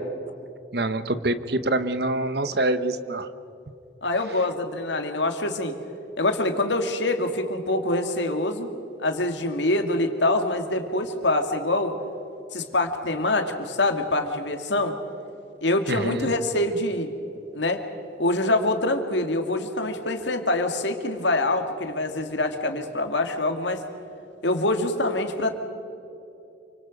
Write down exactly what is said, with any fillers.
Não, não topei porque pra mim não, não serve isso, não. Ah, eu gosto da adrenalina. Eu acho assim, igual eu te falei, quando eu chego eu fico um pouco receoso, às vezes de medo ali e tal, mas depois passa. Igual esses parques temáticos, sabe? Parque de diversão. Eu tinha muito receio de ir, né? Hoje eu já vou tranquilo e eu vou justamente para enfrentar. Eu sei que ele vai alto, que ele vai às vezes virar de cabeça para baixo ou algo, mas eu vou justamente para